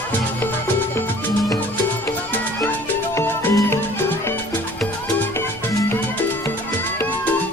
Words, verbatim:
(no speech)